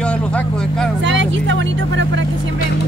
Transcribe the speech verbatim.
Los sacos de cara. ¿Sabe? Aquí está bonito, pero para que siempre hay